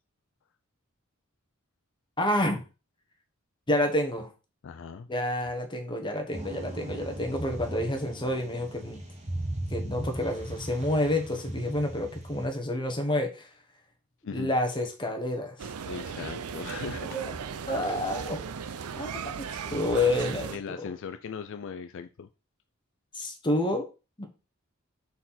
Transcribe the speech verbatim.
Ah, ya la tengo. Ajá. Ya la tengo, ya la tengo, ya la tengo, ya la tengo, porque cuando dije ascensor y me dijo que, que no, porque el ascensor se mueve, entonces dije, bueno, pero que es como un ascensor y no se mueve. Ujú. Las escaleras. Exacto. Ah, estuvo buena, El estuvo, ascensor que no se mueve, exacto. estuvo